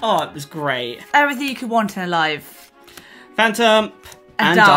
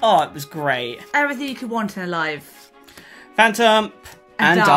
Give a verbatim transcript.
Oh, it was great. Everything you could want in a live. Phantom and, and